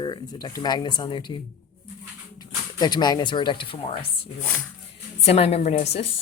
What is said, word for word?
Is it Doctor Magnus on there too? Doctor Magnus or Doctor Femoris, either one. Semimembranosus.